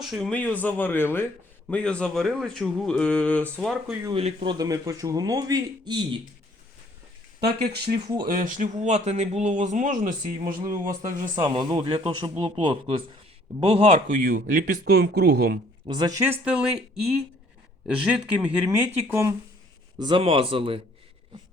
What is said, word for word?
Ми його заварили. Ми його заварили чугу, е, сваркою, електродами по чугунові. І так як шліфу, е, шліфувати не було можливості, і можливо у вас так же само, ну, для того, щоб було плотко, болгаркою, ліпістковим кругом зачистили і жидким герметиком замазали.